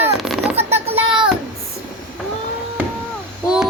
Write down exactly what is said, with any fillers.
Clouds! Look at the clouds! Oh!